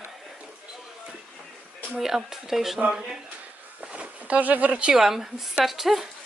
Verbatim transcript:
Mój outfitation. To, że wróciłam. Wystarczy?